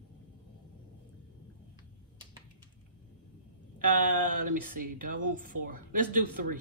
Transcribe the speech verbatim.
Uh, let me see. Do I want four? Let's do three.